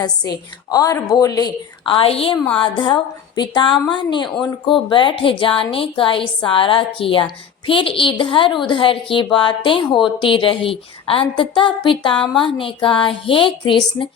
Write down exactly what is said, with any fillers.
से और बोले, आइए माधव। पितामह ने उनको बैठ जाने का इशारा किया। फिर इधर उधर की बातें होती रही। अंततः पितामह ने कहा, हे कृष्ण,